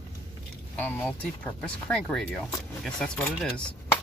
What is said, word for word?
a multi-purpose crank radio. I guess that's what it is.